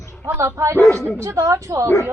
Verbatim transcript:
Valla paylaştıkça daha çoğalıyor.